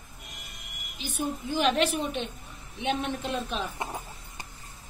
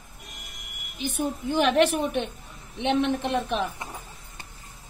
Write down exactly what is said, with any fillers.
ये suit you है suit lemon colour का।